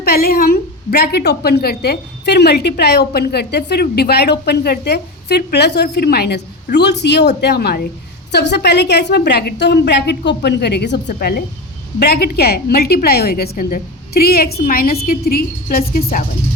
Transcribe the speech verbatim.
पहले हम bracket open करते, फिर मल्टीप्लाई ओपन करते, फिर डिवाइड ओपन करते, फिर प्लस और फिर माइनस। रूल्स ये होते हैं हमारे। सबसे पहले क्या है इसमें ब्रैकेट, तो हम ब्रैकेट को ओपन करेंगे। सबसे पहले ब्रैकेट क्या है, मल्टीप्लाई होएगा इसके अंदर, थ्री एक्स माइनस के थ्री प्लस के सेवन।